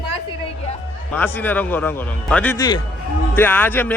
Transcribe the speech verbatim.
માસી રહી ગયા. માસીને રંગો રંગો રંગો. અદિતિ તે આજે